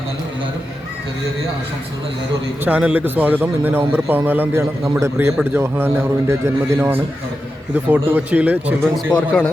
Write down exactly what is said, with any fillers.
ചാനലിലേക്ക് സ്വാഗതം. ഇന്ന് നവംബർ പതിനാലാം തീയതിയാണ് നമ്മുടെ പ്രിയപ്പെട്ട ജവഹർലാൽ നെഹ്റുവിൻ്റെ ജന്മദിനമാണ്. ഇത് ഫോർട്ട് കൊച്ചിയിലെ ചിൽഡ്രൻസ് പാർക്കാണ്.